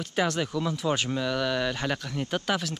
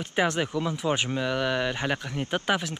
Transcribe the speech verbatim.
تاعزيكم ما نتفرج الحلقه ثانيه تطافش